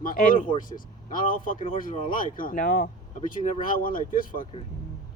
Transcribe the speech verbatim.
My and, other horses. Not all fucking horses are alike, huh? No. I bet you never had one like this fucker.